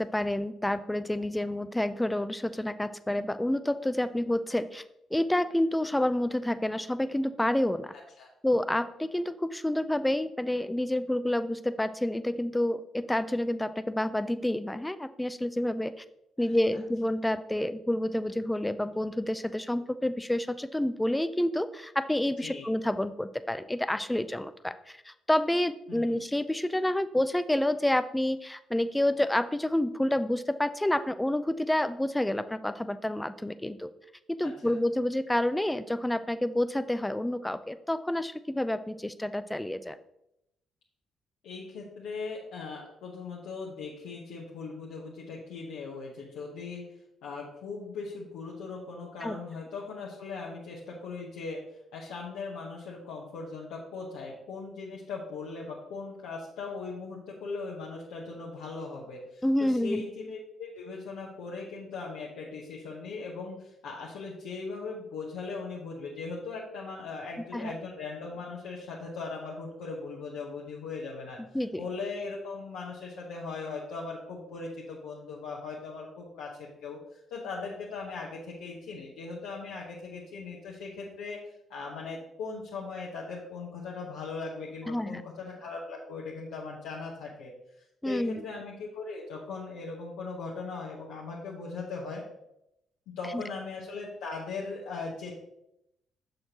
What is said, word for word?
তে পারেন। তারপরে যে নিজের মধ্যে এক ধরনের অনুশোচনা কাজ করে বা অনুতপ্ত যে আপনি হচ্ছেন, এটা কিন্তু সবার মধ্যে থাকে না। সবাই কিন্তু পারেও না। তো আপনি কিন্তু খুব সুন্দরভাবেই মানে নিজের ভুলগুলা বুঝতে পারছেন। এটা কিন্তু এ তার জন্য কিন্তু আপনাকে বাহবা দিতেই হয়। হ্যাঁ? আপনি আসলে যেভাবে নিজের জীবনটাতে ভুল বোঝাবুঝি হলে বা বন্ধুদের সাথে সম্পর্কের বিষয়ে সচেতন বলেই কিন্তু আপনি এই জি। বিষয়টা অনুধাবন করতে পারেন। এটা আসলেই চমৎকার। তবে হুম, মানে সেই বিষয়টা না হয় বোঝা গেল যে আপনি মানে কেউ য আপনি যখন ভুলটা বুঝতে পারছেন, আপনার অনুভূতিটা বোঝা গেল আপনার কথাবার্তার মাধ্যমে কিন্তু। কিন্তু আচ্ছা। ভুল বোঝাবুঝির কারণে যখন আপনাকে বোঝাতে হয় অন্য কাউকে, তখন আসলে কিভাবে আপনি চেষ্টাটা চালিয়ে যান? এই ক্ষেত্রে আ প্রথমত দেখি যে ভুল বোঝাবুঝিটা কি নিয়ে হয়েছে। যদি আ খুব বেশি গুরুতর কোনো কারণ আচ্ছা। হয়, তখন আসলে আমি চেষ্টা করি যে আ সামনের মানুষের কমফোর্ট জোনটা কোথায়? কোন জিনিসটা বললে বা কোন কাজটা ওই মুহূর্তে করলে ওই মানুষটার জন্য ভালো হবে। হুম, তো হুম, হুম। সেই জিনিসটি বিবেচনা করে কিন্তু আমি একটা ডিসিশন নিই এবং আ আসলে যেইভাবে বোঝালে উনি বুঝবে। যেহেতু একটা মা আ একজন হ্যাঁ, হ্যাঁ। একজন র‍্যান্ডম মানুষের সাথে তো আর আমার হুট করে ভুল বোঝাবুঝি হয়ে যাবে না। জি, জি। হলে এরকম মানুষের সাথে হয় হয়তো আমার খুব পরিচিত বন্ধু বা হয়তো আমার খুব কাছের কেউ। তো তাদেরকে তো আমি আগে থেকেই চিনি। যেহেতু আমি আগে থেকে চিনি তো সেক্ষেত্রে আ মানে কোন সময়ে তাদের কোন কথাটা ভালো লাগবে কিংবা হ্যাঁ, কোন হ্যাঁ। কথাটা খারাপ লাগবে ওইটা কিন্তু আমার জানা থাকে। তো এই হুম। ক্ষেত্রে আমি কি করি যখন এরকম কোনো ঘটনা হয় এবং আমাকে বোঝাতে হয়, তখন হ্যাঁ। আমি আসলে তাদের আ যে